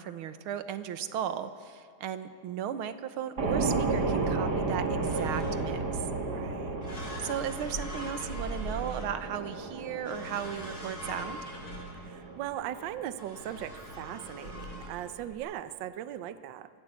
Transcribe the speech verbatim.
from your throat and your skull, and no microphone or speaker can copy that exact mix. Right. So, is there something else you want to know about how we hear or how we record sound? Well, I find this whole subject fascinating. Uh, so, yes, I'd really like that.